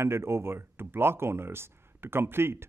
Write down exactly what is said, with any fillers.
handed over to block owners to complete